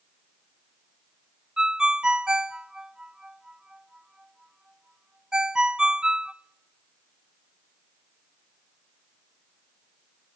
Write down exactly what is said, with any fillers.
(no speech)